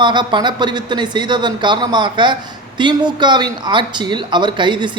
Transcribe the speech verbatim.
பண பரிவர்த்தனை செய்ததன் காரணமாக திமுகவின் ஆட்சியில் அவர் கைது